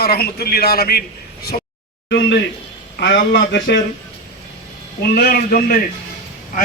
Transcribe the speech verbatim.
রহমতুল্লিল আলামিন আয় আল্লাহ দেশের উন্নয়নের জন্য